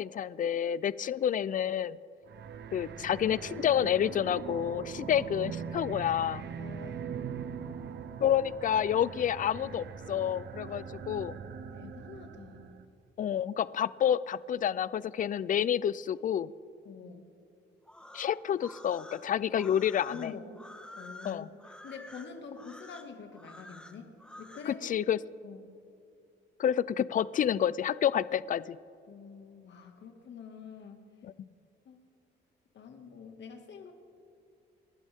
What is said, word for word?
괜찮은데 내 친구네는 그 자기네 친정은 애리조나고 시댁은 시카고야. 그러니까 여기에 아무도 없어. 그래가지고 어, 그러니까 바쁘 바쁘잖아. 그래서 걔는 내니도 쓰고 음. 셰프도 써. 그러니까 자기가 요리를 안 해. 음. 어. 근데 버는 돈 고스란히 그렇게 나가겠네. 그래? 그치. 그래서 그래서 그렇게 버티는 거지. 학교 갈 때까지. 음, 와 그렇구나. 어, 나는 뭐 내가 생